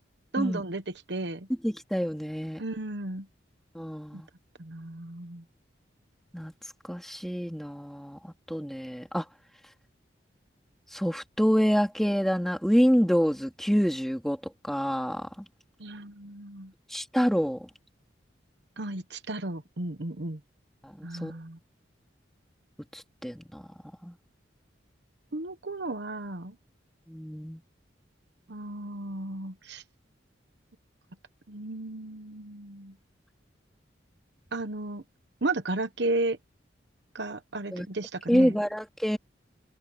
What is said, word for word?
どんうん。どん出てきて、出てきたようね。ん、うん。だったな懐かしいな。あとね、あ、ソフトウェア系だな。ウィンドウズきゅうじゅうごとか、ぁ。チタロあーあ、一太郎。うんうんうん。ウ、そうあ映ってんな。ーこの頃は、うん。あーあとうーんあの、まだガラケーがあれでしたかね。ガラケー、ガラケー。